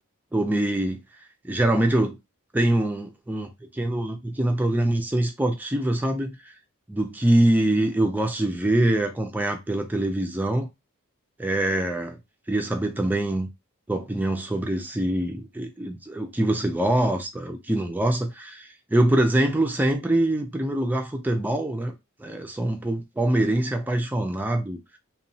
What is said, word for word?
Eu me geralmente eu tenho um um pequeno uma pequena programação esportiva, sabe, do que eu gosto de ver, acompanhar pela televisão. Eh, Queria saber também tua opinião sobre esse e e o que você gosta, o que não gosta. Eu, por exemplo, sempre, em primeiro lugar, futebol, né? Eh, sou um pouco palmeirense apaixonado